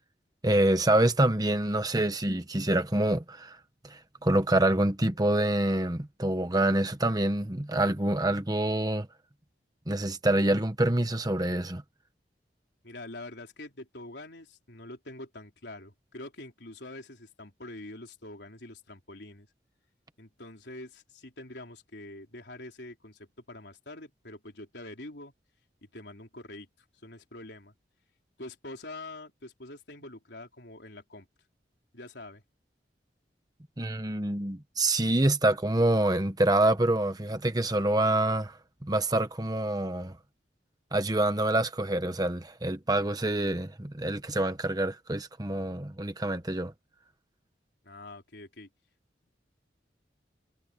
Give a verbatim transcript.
Eh, sabes, también, no sé si quisiera como colocar algún tipo de tobogán, eso también, algo, algo, necesitaría algún permiso sobre eso. Mira, la verdad es que de toboganes no lo tengo tan claro. Creo que incluso a veces están prohibidos los toboganes y los trampolines. Entonces sí tendríamos que dejar ese concepto para más tarde, pero pues yo te averiguo y te mando un correíto. Eso no es problema. Tu esposa, tu esposa está involucrada como en la compra. Ya sabe. Mm, sí, está como entrada, pero fíjate que solo va, va a estar como ayudándome a escoger, o sea, el, el pago se, el que se va a encargar es como únicamente yo. Ah, ok, ok.